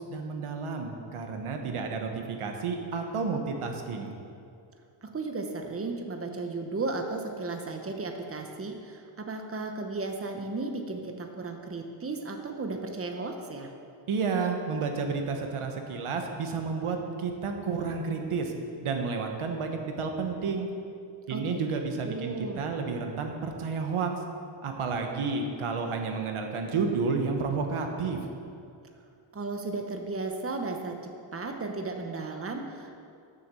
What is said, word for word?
dan mendalam karena tidak ada notifikasi atau multitasking. Aku juga sering cuma baca judul atau sekilas saja di aplikasi. Apakah kebiasaan ini bikin kita kurang kritis atau mudah percaya hoax ya? Iya, membaca berita secara sekilas bisa membuat kita kurang kritis dan melewatkan banyak detail penting. Oh Ini juga bisa bikin gitu. kita lebih rentan percaya hoaks, apalagi kalau hanya mengandalkan judul yang provokatif. Kalau sudah terbiasa bahasa cepat dan tidak mendalam,